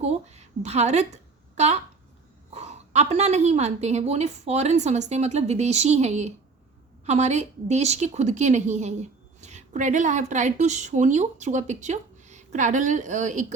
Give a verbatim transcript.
को भारत का अपना नहीं मानते हैं, वो उन्हें फॉरेन समझते हैं, मतलब विदेशी हैं, ये हमारे देश के खुद के नहीं हैं ये। Cradle I have tried to shown you through a picture. Cradle एक